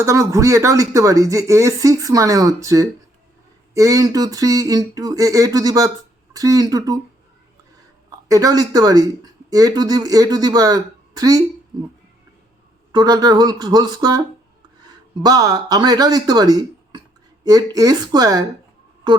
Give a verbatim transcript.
আমরা ঘুরিয়ে এটাও লিখতে পারি যে এ সিক্স মানে হচ্ছে এ into three into A to the power three into two. এটাও লিখতে পারি এ to the A to the power three টোটালটার whole whole square, বা আমরা এটাও লিখতে পারি এ এ স্কোয়ার